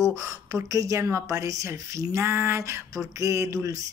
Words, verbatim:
¿por qué ya no aparece al final? ¿Por qué Dulce